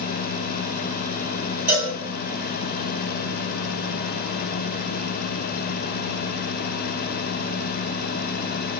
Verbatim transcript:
(no speech)